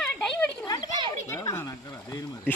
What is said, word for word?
tie வெடிக்குது ரெண்டு பேரும் வெடிக்குது நான் நக்கறா தேயிர மாதிரி